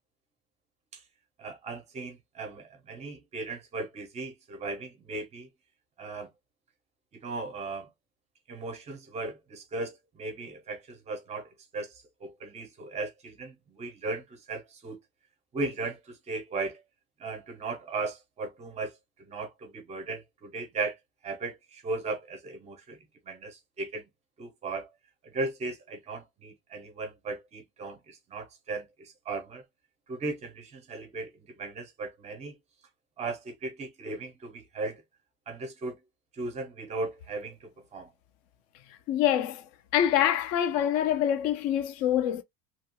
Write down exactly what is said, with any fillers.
uh, unseen. Um, many parents were busy surviving. Maybe, uh, you know, uh, emotions were discussed. Maybe affections was not expressed openly. So, as children, we learn to self-soothe. We learn to stay quiet, uh, to not ask for too much, to not to be burdened. Today, that habit shows up as emotional independence taken too far. Adult says, "I don't need anyone," but deep down, it's not strength; it's armor. Today, generation celebrate independence, but many are secretly craving to be held, understood, chosen without having to perform. Yes, and that's why vulnerability feels so risky.